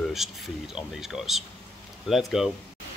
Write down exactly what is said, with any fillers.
first feed on these guys. Let's go.